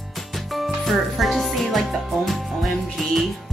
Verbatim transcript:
for, for to see like the O M G